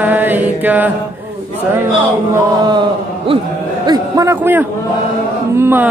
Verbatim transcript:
Aika. Salam. Wih, eh mana akunya? Ma